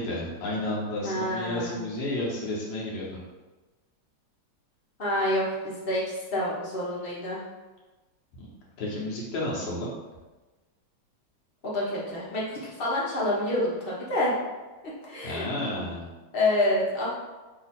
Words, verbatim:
de aynı anda sınıfın yarısı Ha. müziğe yarısı resme giriyordu. Ha yok bizde ikisi de zorunluydu. Hı. Peki müzikte nasıldı? O da kötü. Metrilik falan çalabiliyordum tabii de. Ha. Evet,